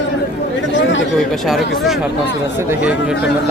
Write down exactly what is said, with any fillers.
দেখো ওই পাশে আরো কিছু সার পাথর আছে, দেখি এগুলো